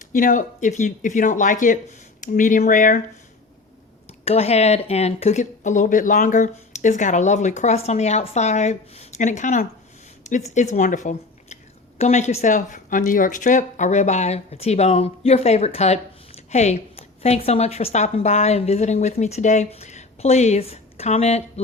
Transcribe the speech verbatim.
you know, if you, if you don't like it medium rare, go ahead and cook it a little bit longer. It's got a lovely crust on the outside, and it kind of, it's, it's wonderful. Go make yourself a New York strip, a ribeye, a T-bone, your favorite cut. Hey, thanks so much for stopping by and visiting with me today. Please comment,